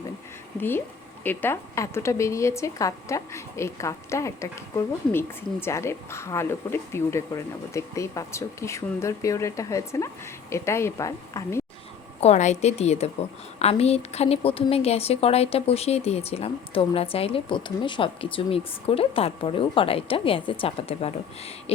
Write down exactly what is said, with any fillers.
দিয়ে এটা এতটা বেরিয়েছে কাঠটা, এই কাঠটা একটা কী করবো মিক্সিং জারে ভালো করে পিউরে করে নেব। দেখতেই পাচ্ছ কি সুন্দর পিউরেটা হয়েছে না। এটা এবার আমি কড়াইতে দিয়ে দেব। আমি এখানে প্রথমে গ্যাসে কড়াইটা বসিয়ে দিয়েছিলাম, তোমরা চাইলে প্রথমে সব কিছু মিক্স করে তারপরেও কড়াইটা গ্যাসে চাপাতে পারো।